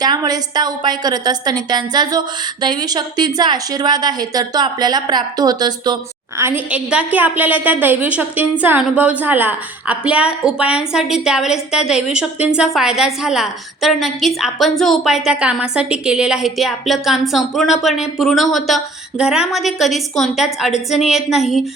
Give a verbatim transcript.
त्यामुळेच त्या उपाय करत असताना त्यांचा जो दैवी शक्तींचा आशीर्वाद आहे तर तो आपल्याला प्राप्त होत असतो. आणि एकदा की आपल्याला त्या दैवी शक्तींचा अनुभव झाला, आपल्या उपायांसाठी त्यावेळेस त्या दैवी शक्तींचा फायदा झाला, तर नक्कीच आपण जो उपाय त्या कामासाठी केलेला आहे ते आपलं काम संपूर्णपणे पूर्ण होतं. घरामध्ये कधीच कोणत्याच अडचणी येत नाही